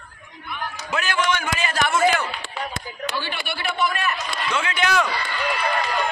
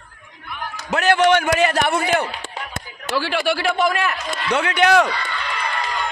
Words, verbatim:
बढिया पवन बढिया दाबून ठेव दोघी ठेव दोघी ठेव पाहुण्या दोघी ठेव